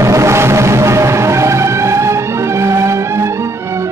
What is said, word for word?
(no speech)